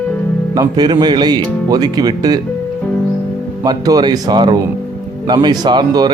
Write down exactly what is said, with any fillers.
நம் பெருமைகளை ஒதுக்கிவிட்டு மற்றோரை சார்வோம். நம்மை சார்ந்தோரை